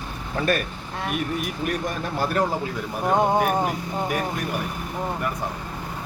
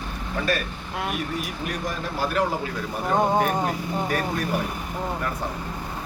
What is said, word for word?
പണ്ടേ ഈ ഈ പുളി മധുരമുള്ള പുളി വരും, മധുരമുള്ള തേൻപുളി, തേൻപുളി എന്ന് പറയും. ഇതാണ് സാധനം.